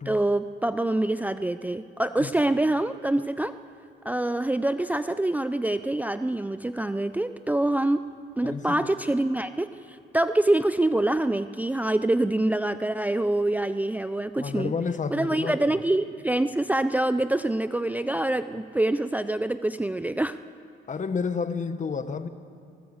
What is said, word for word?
तो papa mummy के साथ गए थे। और उस टाइम पे हम कम से कम हरिद्वार के साथ साथ कहीं और भी गए थे, याद नहीं है मुझे कहाँ गए थे। तो हम मतलब पाँच या छः दिन में आए थे। तब किसी ने कुछ नहीं बोला हमें कि हाँ इतने दिन लगा कर आए हो या ये है वो है, कुछ नहीं। मतलब वही कहते ना कि फ्रेंड्स के साथ जाओगे तो सुनने को मिलेगा और पेरेंट्स के साथ जाओगे तो कुछ नहीं मिलेगा। अरे मेरे साथ यही तो हुआ था।